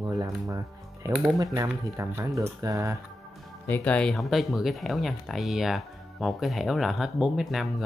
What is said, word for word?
Rồi làm thẻo bốn mét năm thì tầm khoảng được uh, cây cây không tới mười cái thẻo nha, tại vì uh, một cái thẻo là hết bốn mét năm rồi.